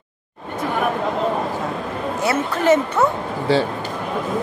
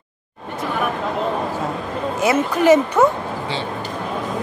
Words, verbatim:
자, M 클램프? 네.